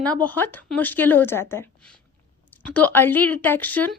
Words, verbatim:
ना बहुत मुश्किल हो जाता है। तो अर्ली डिटेक्शन